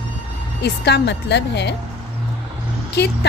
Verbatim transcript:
इसका मतलब है कि